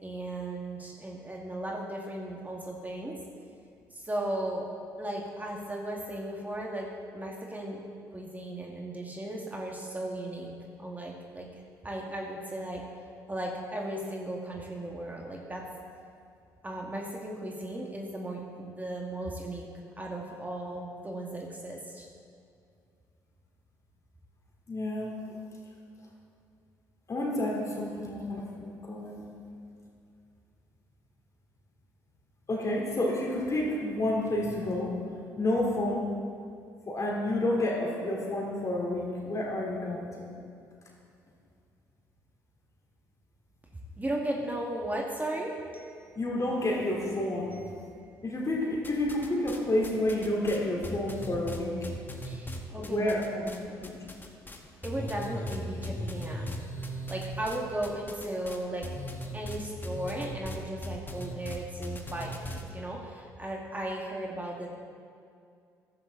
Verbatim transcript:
and, and and a lot of different also things. So like as I was saying before, like Mexican cuisine and dishes are so unique. On like like I, I would say like like every single country in the world. Like that's uh, Mexican cuisine is the more the most unique out of all the ones that exist. Yeah. I want to add something on my phone. Okay, so if you could pick one place to go, no phone, for, and you don't get your phone for a week, where are you going to? You don't get no what, sorry? You don't get your phone. If you pick, if you could pick a place where you don't get your phone for a week, okay. Where? It would definitely be Japan. Like I would go into like any store and I would just like go there to buy, you know. I I heard about the